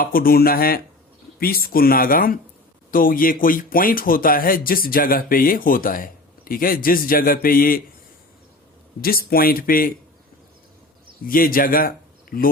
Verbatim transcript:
आपको ढूंढना है पीसफुल नागाम। तो ये कोई पॉइंट होता है जिस जगह पे ये होता है, ठीक है, जिस जगह पे ये जिस पॉइंट पे ये जगह